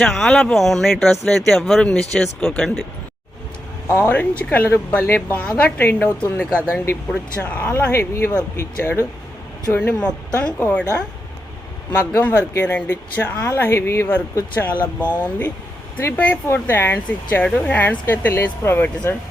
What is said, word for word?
చాలా బాగున్నాయి డ్రెస్సులు అయితే, ఎవ్వరు మిస్ చేసుకోకండి. ఆరెంజ్ కలర్ భలే బాగా ట్రెండ్ అవుతుంది కదండి ఇప్పుడు. చాలా హెవీ వర్క్ ఇచ్చాడు చూడండి, మొత్తం కూడా మగ్గం వర్కేనండి. చాలా హెవీ వర్క్, చాలా బాగుంది. త్రీ బై ఫోర్త్ హ్యాండ్స్ ఇచ్చాడు. హ్యాండ్స్కి అయితే లేస్ ప్రొవైడ్ చేశాడు.